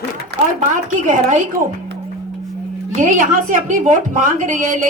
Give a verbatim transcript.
और बात की गहराई को, ये यहाँ से अपनी वोट मांग रही है,